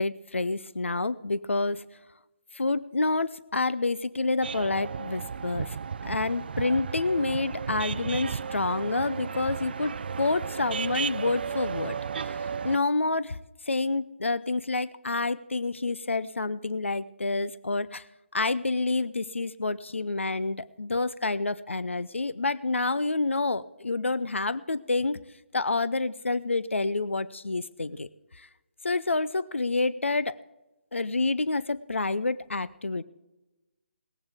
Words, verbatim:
polite phrase now because footnotes are basically the polite whispers, and printing made arguments stronger because you could quote someone word for word. No more saying uh, things like, I think he said something like this, or I believe this is what he meant, those kind of energy. But now you know, you don't have to think, the author itself will tell you what he is thinking. So it's also created uh, reading as a private activity.